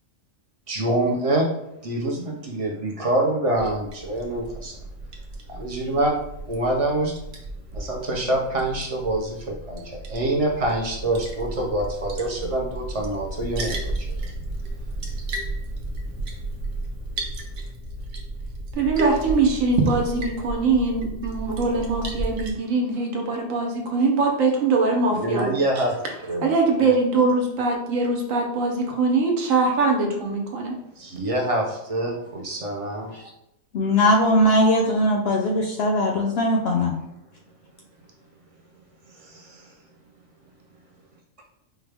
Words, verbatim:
جمعه دیروز بود دیگه، بیکار بودم، چرا نمیخواستم همینجوری من اومدم مثلا تا شب پنج تا بازی فکرم کرد، عین پنج تاش دو تا گادفادر شدم، دو تا ناتو، یه مذاکره. ببین وقتی میشینید بازی میکنین رول مافیا میگیرین هی دوباره بازی کنین باید بهتون دوباره مافیا میگیرین، ولی اگه برید دو روز بعد یه روز بعد بازی کنین شهروندتون میکنه. یه هفته پشت سرم نه با من یه دونه بازی بیشتر در روز نمیکنم.